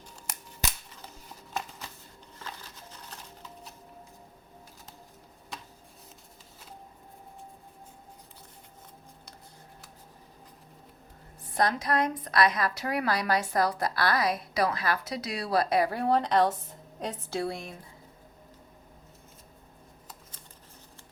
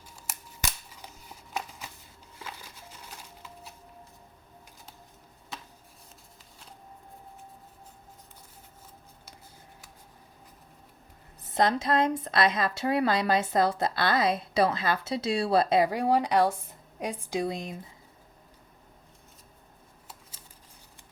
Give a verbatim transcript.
Sometimes I have to remind myself that I don't have to do what everyone else is doing.